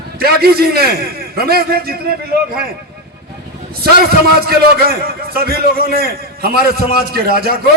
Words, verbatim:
त्यागी जी ने, रमेश भाई, जितने भी लोग हैं, सर्व समाज के लोग हैं, सभी लोगों ने हमारे समाज के राजा को